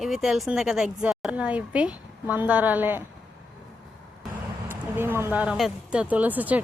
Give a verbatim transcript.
ఇవి తెలిసిందే కదా ఎగ్జాక్ట్. ఇలా ఇవి మందారాలే. ఇది మందారం, పెద్ద తులసి చెట్టు.